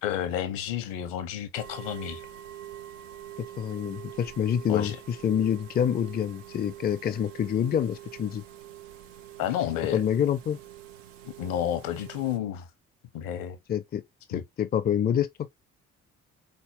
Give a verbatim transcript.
Heu, la M G, je lui ai vendu quatre-vingt mille. quatre-vingt mille. Après, tu m'as dit que t'es Ouais, dans j'ai plus le milieu de gamme, haut de gamme. C'est ca- quasiment que du haut de gamme, là, ce que tu me dis. ah non, Tu te fous pas de mais ma gueule un peu? non, pas du tout. Mais T'es t'es- t'es- t'es pas un peu modeste, toi?